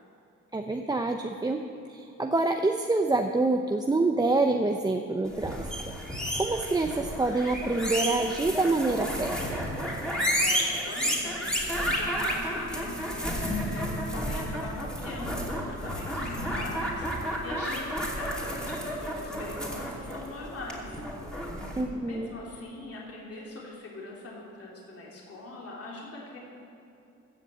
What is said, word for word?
É verdade, viu? Agora, e se os adultos não derem o exemplo no trânsito? Como as crianças podem aprender a agir da maneira certa? Uhum. Mesmo assim, aprender sobre segurança no trânsito na escola ajuda a criar